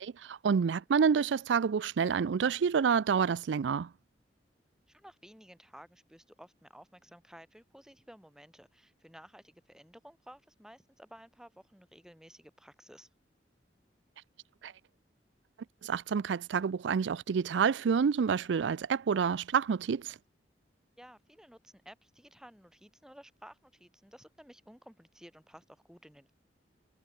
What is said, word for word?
Okay. Und merkt man denn durch das Tagebuch schnell einen Unterschied oder dauert das länger? Schon nach wenigen Tagen spürst du oft mehr Aufmerksamkeit für positive Momente. Für nachhaltige Veränderung braucht es meistens aber ein paar Wochen regelmäßige Praxis. Okay. Kann ich das Achtsamkeitstagebuch eigentlich auch digital führen, zum Beispiel als App oder Sprachnotiz? Ja, viele nutzen Apps, digitale Notizen oder Sprachnotizen. Das ist nämlich unkompliziert und passt auch gut in den